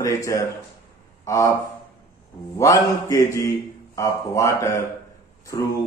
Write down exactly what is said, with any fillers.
temperature of one kilogram of water through